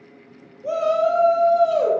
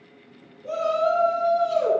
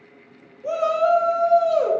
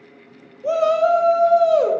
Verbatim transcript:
Woo!